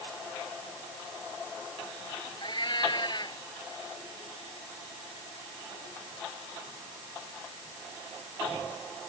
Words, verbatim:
(no speech)